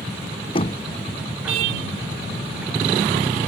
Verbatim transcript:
(no speech)